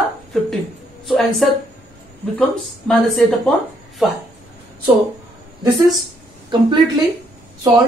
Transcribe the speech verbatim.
fifteen. So answer becomes minus eight upon five. So this is completely solved.